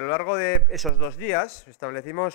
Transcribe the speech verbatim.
A lo largo de esos dos días establecimos